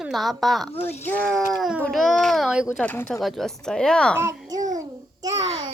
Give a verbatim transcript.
좀 나와봐. 물은 물은 아이고 자동차 가져왔어요.